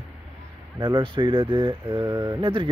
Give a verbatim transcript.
Neler söyledi? Ee, nedir